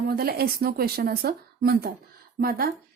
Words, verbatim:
त्यामुळे त्याला S no question असं म्हणतात. मग आता